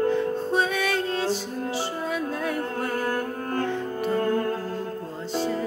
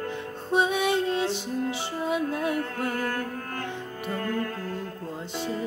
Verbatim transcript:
回忆成串来回，都不过是